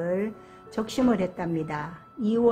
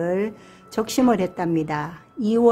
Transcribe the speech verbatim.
적심을 했답니다. 이월